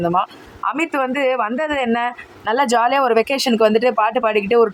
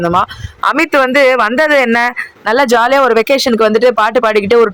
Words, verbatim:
அமித் வந்து வந்தது என்ன, நல்லா ஜாலியாக ஒரு வெக்கேஷனுக்கு வந்துட்டு பாட்டு பாடிக்கிட்டு ஒரு